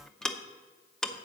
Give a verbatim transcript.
(no speech)